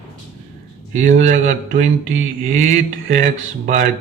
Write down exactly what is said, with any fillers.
ये हो जाएगा ट्वेंटी एट एक्स बाय